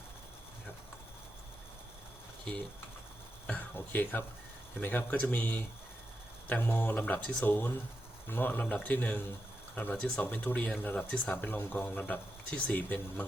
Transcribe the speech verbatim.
นะครับโอเคโอเคครับเห็นไหมครับก็จะมีแตงโมลำดับที่ศูนย์เงาะลำดับที่หนึ่งลำดับที่สองเป็นทุเรียนลำดับที่สามเป็นลองกองลำดับที่สี่เป็นมัง